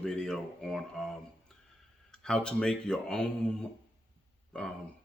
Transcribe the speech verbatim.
video on um, how to make your own um,